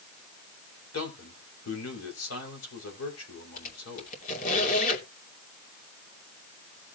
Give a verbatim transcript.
Duncan, who knew that silence was a virtue among his hosts,